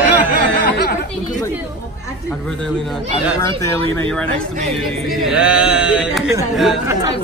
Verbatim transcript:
Happy birthday, Alina. Happy birthday, Alina. You're right next to me. Yeah.